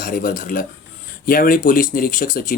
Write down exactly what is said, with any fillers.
धारेवर धरलं। यावेळी पोलीस निरीक्षक सचिन